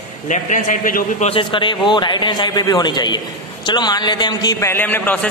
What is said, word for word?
Left hand side पे जो भी प्रोसेस करे वो राइट हैंड साइड पे भी होनी चाहिए। चलो मान लेते हैं हम कि पहले हमने प्रोसेस